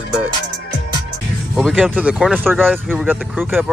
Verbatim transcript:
back. Well, we came to the corner store, guys. Here we got the crew cap.